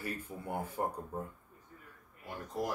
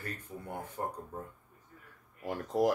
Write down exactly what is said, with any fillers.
Hateful motherfucker, bro. On the court.